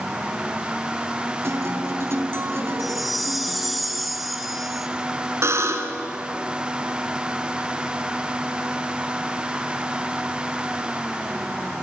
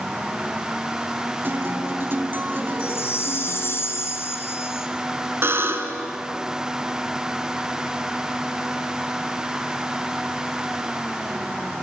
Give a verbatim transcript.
(no speech)